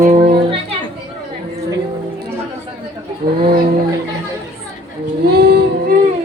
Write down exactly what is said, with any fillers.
Oh.